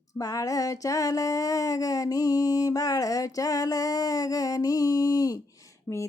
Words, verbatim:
बाळ चालगनी बाळ चालगनी मी